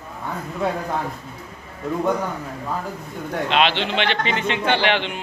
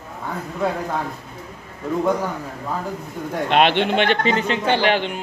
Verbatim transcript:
अजून म्हणजे फिनिशिंग चाललंय अजून.